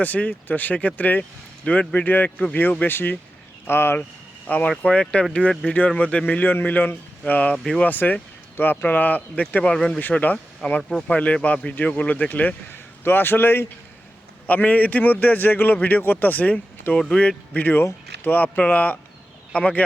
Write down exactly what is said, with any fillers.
তো সেক্ষেত্রে duet video একটু ভিউ বেশি, আর আমার কয়েকটা ডুয়েট ভিডিওর মধ্যে মিলিয়ন মিলিয়ন ভিউ আছে। তো আপনারা দেখতে পারবেন বিষয়টা আমার প্রোফাইলে বা ভিডিওগুলো দেখলে। তো আসলেই আমি ইতিমধ্যে যেগুলো ভিডিও করতেছি তো ডুয়েট ভিডিও, তো আপনারা আমাকে